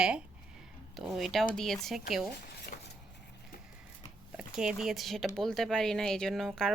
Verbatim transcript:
তো এটাও দিয়েছে কেউ, কে দিয়েছে সেটা বলতে পারি না, এই জন্য কারো